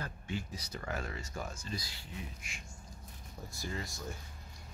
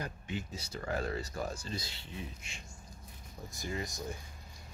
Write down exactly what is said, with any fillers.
how big this derailleur is, guys. It is huge. Like, seriously.